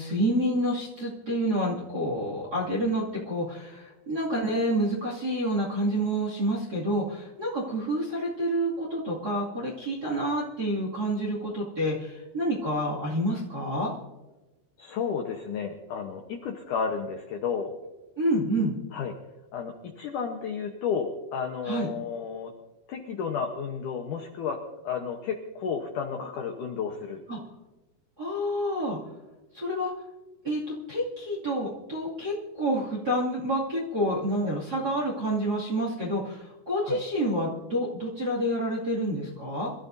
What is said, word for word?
睡眠の質っていうのは、こう、上げるのってこう、なんかね、難しいような感じもしますけど、なんか工夫されてることとか、これ効いたなっていう感じることって何かありますか？そうですね。あの、いくつかあるんですけど、うんうん。はい。あの、一番で言うと、あはい。の、適度な運動、もしくは、あの、結構負担のかかる運動をする。あ、ああ、それは、えっと、適度と結構負担ま、結構なんだろう、差がある感じはしますけど、ご自はい。身はどどちらでやられてるんですか？